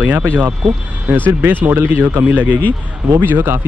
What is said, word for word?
तो यहाँ पे जो आपको सिर्फ बेस मॉडल की जो है कमी लगेगी, वो भी जो है काफ़ी